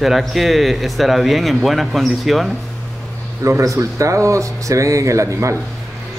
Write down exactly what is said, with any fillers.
¿Será que estará bien, en buenas condiciones? Los resultados se ven en el animal.